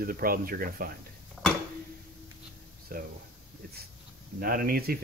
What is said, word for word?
are the problems you're going to find. So it's not an easy fix.